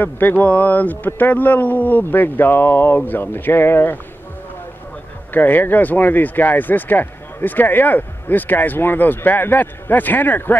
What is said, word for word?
Big ones, but they're little big dogs on the chair. Okay, here goes one of these guys. This guy, this guy, yeah, this guy's one of those bad. That that's Henrik, right?